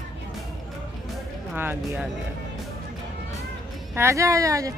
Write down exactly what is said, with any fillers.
आ गया आ गया, आजा आजा आजा।